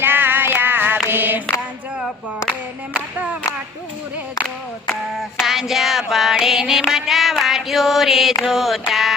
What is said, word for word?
આવે સાંજ પડે ને માતા વાટ્યું રે જોતા સાંજ પડે ને માતા વાટ્યું રે જોતા